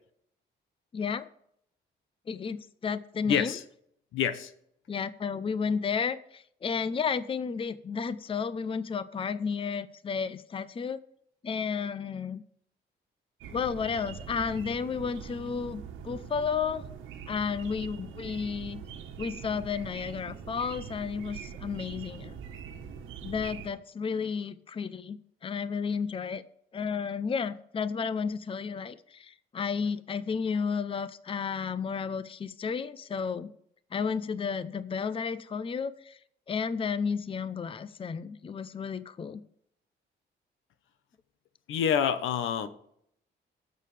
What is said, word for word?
Yeah, it, it's that's the name. Yes, yes. Yeah, so we went there, and yeah, I think the, that's all. We went to a park near the statue, and well, what else? And then we went to Buffalo, and we we we saw the Niagara Falls, and it was amazing. That that's really pretty, and I really enjoy it. And yeah, that's what I want to tell you. Like, I I think you love uh, more about history, so I went to the the Bell that I told you, and the museum glass, and it was really cool. Yeah, um